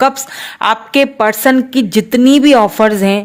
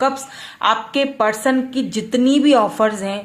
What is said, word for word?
cups आपके person की जितनी भी ऑफर्स हैं